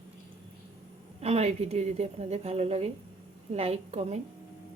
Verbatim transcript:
আমার এই ভিডিও যদি আপনাদের ভালো লাগে লাইক কমেন্ট